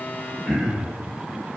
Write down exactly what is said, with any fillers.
(no speech)